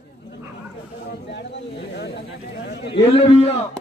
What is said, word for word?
L भैया